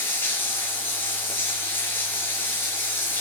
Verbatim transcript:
(no speech)